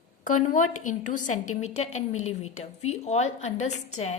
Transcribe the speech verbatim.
convert into centimeter and millimeter. We all understand